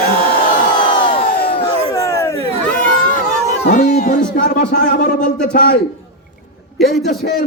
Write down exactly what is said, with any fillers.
আমি পরিষ্কার ভাষায় আবারও বলতে চাই, এই দেশের